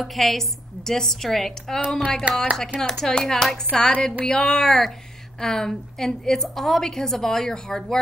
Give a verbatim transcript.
Showcase District. Oh my gosh, I cannot tell you how excited we are. Um, and it's all because of all your hard work.